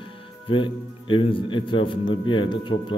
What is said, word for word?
Ve evinizin etrafında bir yerde toprağa